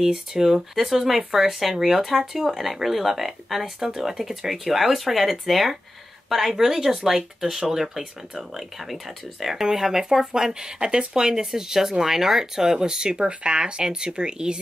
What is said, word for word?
these two. This was my first Sanrio tattoo and I really love it. And I still do. I think it's very cute. I always forget it's there. But I really just like the shoulder placement of like having tattoos there. And we have my fourth one. At this point, this is just line art. So it was super fast and super easy.